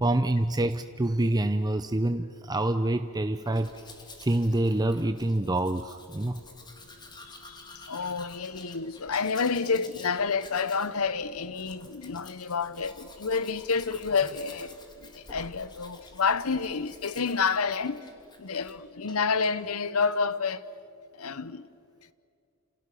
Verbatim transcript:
from insects to big animals. Even I was very terrified seeing they love eating dogs, you know. Oh, really? So I never visited Nagaland, so I don't have a- any knowledge about that. You have visited, so you have uh, idea. So what is it, especially in Nagaland? The, um, in Nagaland, there is lots of uh, um,